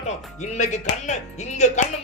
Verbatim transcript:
இன்னைக்கு கண்ணு இங்க கண்ணு